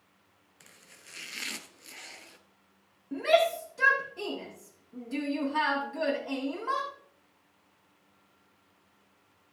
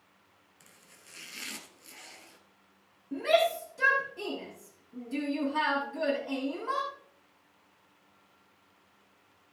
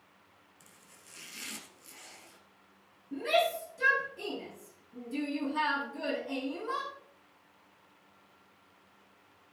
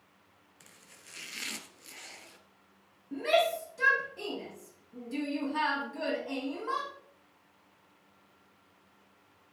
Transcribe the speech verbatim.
Mister Penis, do you have good aim?